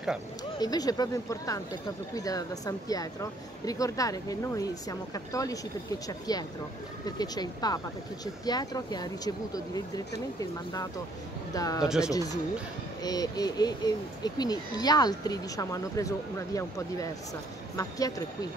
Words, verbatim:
Invece è proprio importante, proprio qui da, da San Pietro, ricordare che noi siamo cattolici perché c'è Pietro, perché c'è il Papa, perché c'è Pietro che ha ricevuto direttamente il mandato da, da Gesù, da Gesù e, e, e, e quindi gli altri, diciamo, hanno preso una via un po' diversa, ma Pietro è qui.